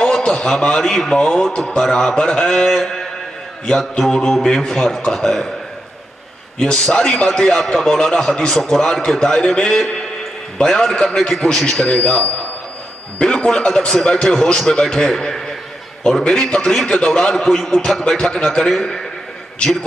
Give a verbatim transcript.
मौत हमारी मौत बराबर है या दोनों में फर्क है? ये सारी बातें आपका मौलाना हदीस और कुरान के दायरे में बयान करने की कोशिश करेगा। बिल्कुल अदब से बैठे, होश में बैठे और मेरी तकरीर के दौरान कोई उठक बैठक ना करे। जिनको